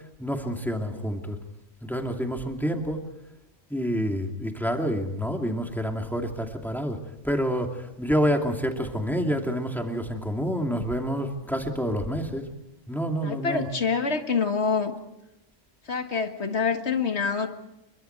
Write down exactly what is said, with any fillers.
no funcionan juntos. Entonces nos dimos un tiempo y, y claro, y no, vimos que era mejor estar separados. Pero yo voy a conciertos con ella, tenemos amigos en común, nos vemos casi todos los meses. No, no, Ay, no, pero no. chévere que no, o sea, que después de haber terminado